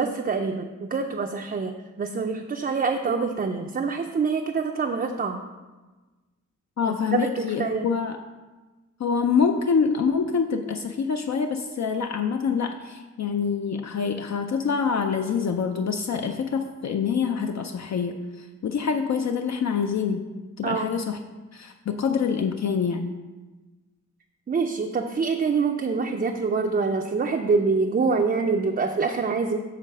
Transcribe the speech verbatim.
بس تقريبا وكده بتبقى صحيه، بس ما بيحطوش عليها اي توابل تانية، بس انا بحس ان هي كده تطلع من غير طعم. اه ده فهماكي. بالنسبه لي. هو هو ممكن ممكن تبقى سخيفة شوية، بس لا عامة لا، يعني هي هتطلع لذيذة برضو، بس الفكرة في ان هي هتبقى صحية، ودي حاجة كويسة، ده اللي احنا عايزينه، تبقى الحاجة اه صحية بقدر الامكان يعني. ماشي. طب في ايه تاني ممكن الواحد ياكله برضه؟ ولا اصل الواحد بيجوع يعني وبيبقى في الاخر عايز